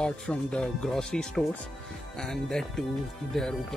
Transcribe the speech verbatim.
Apart from the grocery stores, and that too they are open